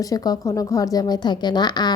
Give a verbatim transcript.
সে কখনো ঘর জামাই থাকে না। আর